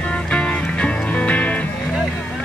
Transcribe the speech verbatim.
(no speech)